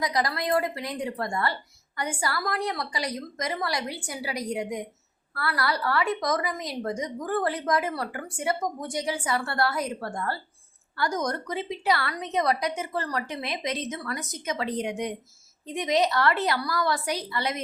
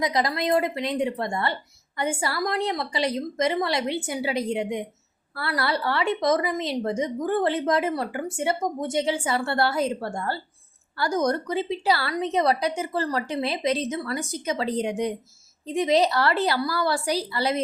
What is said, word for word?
அந்த கடமையோடு பிணைந்திருப்பதால் அது சாமானிய மக்களையும் பெருமளவில் சென்றடைகிறது. ஆனால் ஆடி பௌர்ணமி என்பது குரு வழிபாடு மற்றும் சிறப்பு பூஜைகள் சார்ந்ததாக இருப்பதால் அது ஒரு குறிப்பிட்ட ஆன்மீக வட்டத்திற்குள் மட்டுமே பெரிதும் அனுஷ்டிக்கப்படுகிறது. இதுவே ஆடி அமாவாசை அளவில்